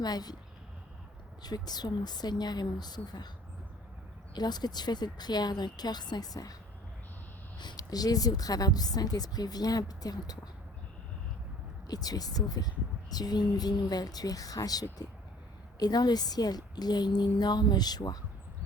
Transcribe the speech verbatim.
ma vie. Je veux que tu sois mon Seigneur et mon Sauveur. Et lorsque tu fais cette prière d'un cœur sincère, Jésus, au travers du Saint-Esprit, vient habiter en toi. Et tu es sauvé. Tu vis une vie nouvelle. Tu es racheté. Et dans le ciel, il y a une énorme joie.